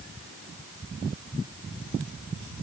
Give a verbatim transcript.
(no speech)